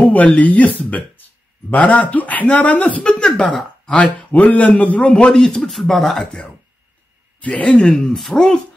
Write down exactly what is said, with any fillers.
هو اللي يثبت براءته. احنا رانا ثبتنا البراءة، هاي ولا المظلوم هو اللي يثبت في البراءة تاعو، في حين المفروض